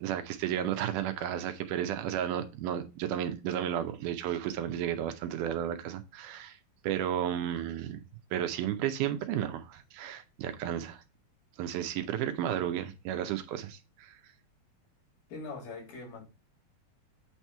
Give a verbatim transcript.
O sea, que esté llegando tarde a la casa, qué pereza. O sea, no, no, yo también, yo también lo hago. De hecho, hoy justamente llegué bastante tarde a la casa. Pero, mm, pero siempre, siempre no. Ya cansa. Entonces sí, prefiero que madrugue y haga sus cosas. Sí, no, o sea, hay que